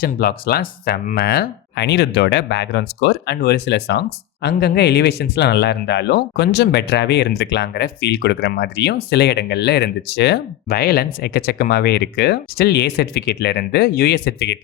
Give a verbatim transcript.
Action பிளாக்ஸ்லாம் செம்ம. அனிருத்தோட background score and ஒரு சில சாங்ஸ் அங்கங்கே எலிவேஷன்ஸ்லாம் நல்லா இருந்தாலும் கொஞ்சம் பெட்டராகவே இருந்திருக்கலாங்கிற ஃபீல் கொடுக்குற மாதிரியும் சில இடங்கள்ல இருந்துச்சு. வயலன்ஸ் எக்கச்சக்கமாகவே இருக்கு. ஸ்டில் ஏ சர்டிஃபிகேட்ல இருந்து யூஎஸ் சர்டிஃபிகேட்